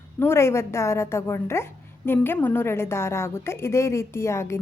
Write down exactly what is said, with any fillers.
ನೂರೈವತ್ತು ದಾರ ತಗೊಂಡ್ರೆ ನಿಮಗೆ ಮುನ್ನೂರು ಎಳೆ ದಾರ ಆಗುತ್ತೆ. ಇದೇ ರೀತಿಯಾಗಿ